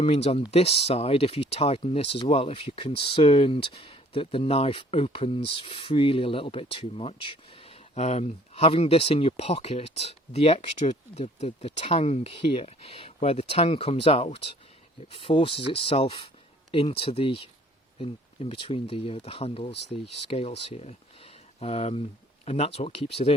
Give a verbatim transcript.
It means on this side, if you tighten this as well, if you're concerned that the knife opens freely a little bit too much, um, having this in your pocket, the extra, the, the, the tang here, where the tang comes out, it forces itself into the, in, in between the, uh, the handles, the scales here, um, and that's what keeps it in.